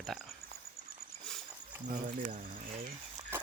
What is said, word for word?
tak. Nah,